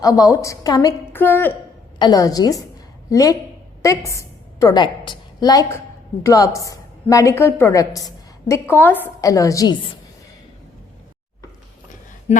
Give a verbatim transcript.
about chemical allergies, latex products like gloves, medical products, they cause allergies.